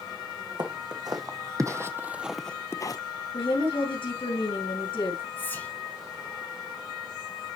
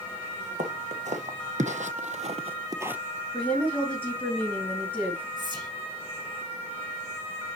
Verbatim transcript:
For him it held a deeper meaning than it did